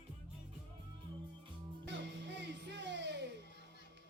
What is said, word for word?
Easy.